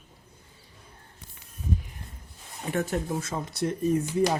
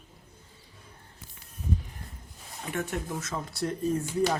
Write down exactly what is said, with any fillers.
এটা হচ্ছে একদম সবচেয়ে ইজি